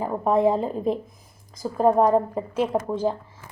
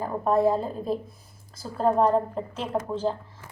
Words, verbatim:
ఉపాయాలు ఇవే. శుక్రవారం ప్రత్యేక పూజ.